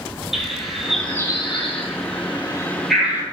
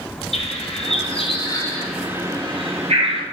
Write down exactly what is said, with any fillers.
(no speech)